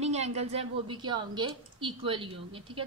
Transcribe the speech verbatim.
Angles हैं वो भी क्या होंगे, इक्वल ही होंगे, ठीक है।